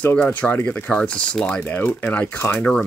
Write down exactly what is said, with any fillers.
Still got to try to get the cards to slide out, and I kind of